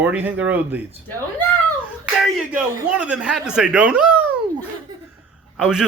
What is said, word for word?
Where do you think the road leads? Don't know. There you go. One of them had to say, don't know. I was just